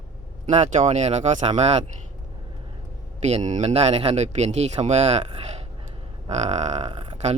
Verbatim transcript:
หน้าจอเนี่ยเราก็สามารถเปลี่ยนมันได้นะครับโดยเปลี่ยนที่คำว่าการ